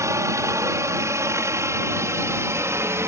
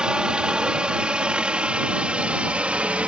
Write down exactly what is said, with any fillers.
(no speech)